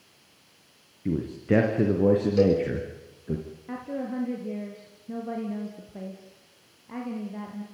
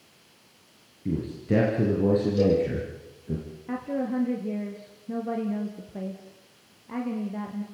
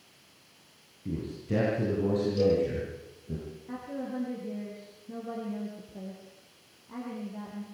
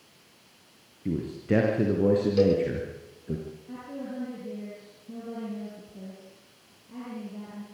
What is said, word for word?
He was deaf to the voice of nature. After a hundred years, nobody knows the place. Agony that